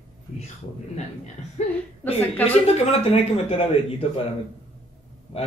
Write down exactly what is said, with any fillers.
Hijo de... No, no. Yo siento que van a tener que meter a Bellito para...